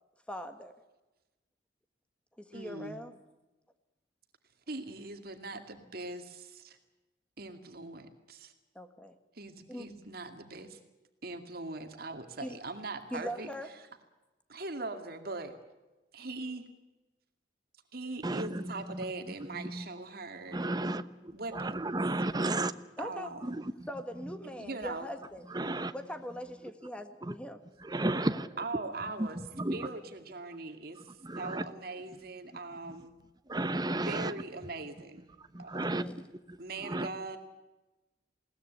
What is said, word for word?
father? Is he mm. around? He is, but not the best influence. Okay. He's he's not the best influence, I would say. He, I'm not perfect. He loves her? He loves her, but he he is the type of dad that might show her weapons. Okay. So the new man, you your know, husband, what type of relationships he has with him? Oh, our spiritual journey is so amazing. Um, very amazing. Man, God.